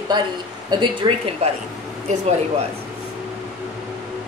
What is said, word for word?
buddy, a good drinking buddy, is what he was.